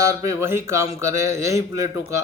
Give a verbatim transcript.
पे वही काम करे, यही प्लेटों का